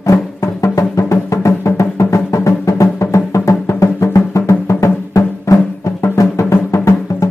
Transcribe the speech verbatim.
(no speech)